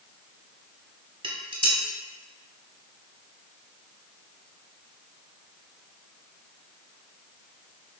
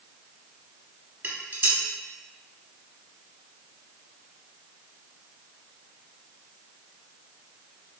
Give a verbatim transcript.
(no speech)